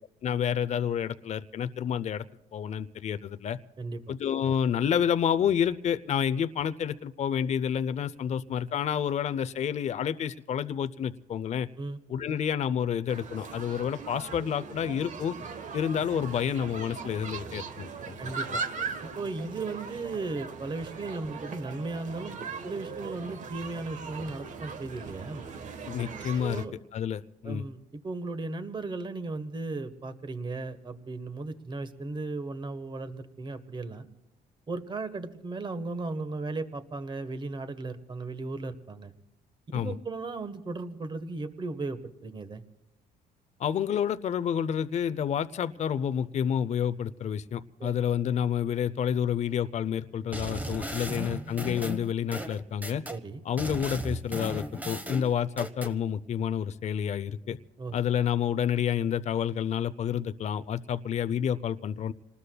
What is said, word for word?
நான் வேற ஏதாவது ஒரு இடத்துல இருக்கேன்னா, திரும்ப அந்த இடத்துக்கு போவேனான்னு தெரியறதில்ல. கண்டிப்பா. கொஞ்சம் நல்ல விதமாவும் இருக்கு. நான் எங்கேயும் பணத்த எடுத்துட்டு போ வேண்டியது இல்லங்கிறது சந்தோஷமா இருக்கு. ஆனா, ஒரு வேள அந்த செயலி அலைபேசி தொலைஞ்சு போச்சுன்னு வச்சுக்கோங்களேன், ம். உடனடியா நாம ஒரு இது எடுக்கணும். அது ஒரு வேள பாஸ்வேர்ட் லாக்டா இருக்கும். இருந்தாலும் ஒரு பயம் நம்ம மனசுல இருந்துகிட்டே இருக்கும். கண்டிப்பா. இப்போ இது வந்து பல விஷயங்கள் நம்மளுக்கு வந்து நன்மையா இருந்தாலும், சில விஷயங்கள் வந்து தீமையான விஷயங்களும் நடக்கத்தான் செய்யுது இல்லையா? நிச்சயமா இப்போ இருக்கு. அதுல ம். ம் இப்போ உங்களுடைய நண்பர்கள்லாம் நீங்க வந்து பார்க்குறீங்க அப்படின்னும்போது, சின்ன வயசுலேருந்து ஒண்ணா வளர்ந்துருப்பீங்க அப்படியெல்லாம். ஒரு காலகட்டத்துக்கு மேல அவங்கவங்க அவங்கவங்க வேலைய பார்ப்பாங்க. வெளிநாடுகள்ல இருப்பாங்க, வெளியூர்ல இருப்பாங்க. இவங்க ஆமா. கூடலாம் வந்து தொடர்பு கொள்றதுக்கு எப்படி உபயோகப்படுத்துறீங்க இத? அவங்களோட தொடர்பு கொள்றதுக்கு இந்த WhatsApp தான் ரொம்ப முக்கியமா உபயோகப்படுத்துற விஷயம். அதுல வந்து நாம விட தொலைதூர வீடியோ கால் மேற்கொள்றதாகட்டும், இல்லது எனது தங்கை வந்து வெளிநாட்ல இருக்காங்க. சரி. அவங்க கூட பேசுறதாக இருக்கட்டும், இந்த WhatsApp தான் ரொம்ப முக்கியமான ஒரு செயலியா இருக்கு. ஓஹோ! அதுல நாம உடனடியா எந்த தகவல்கள்னாலும் பகிர்ந்துக்கலாம். WhatsApp வழியா வீடியோ கால் பண்றோம்.